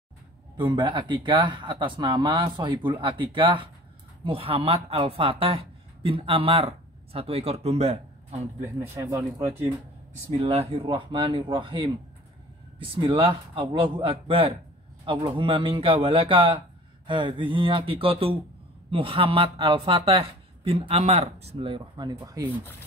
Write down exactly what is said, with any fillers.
domba akikah atas nama Sohibul Akikah Muhammad Al-Fatih bin Amar, satu ekor domba. Bismillahirrahmanirrahim. Bismillah, Allahu Akbar. Allahumma minka walaka hadhihi akikatu Muhammad Al-Fatih bin Amar. Bismillahirrahmanirrahim.